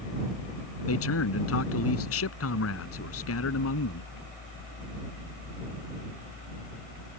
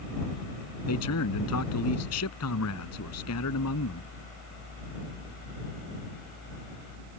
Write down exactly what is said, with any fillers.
They turned and talked to Leith's ship comrades who were scattered among them.